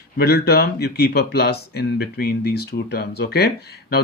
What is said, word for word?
Middle term, you keep a plus in between these two terms. Okay. Now